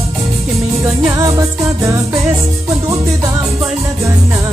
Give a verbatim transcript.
que me engañabas cada vez cuando te daba la gana.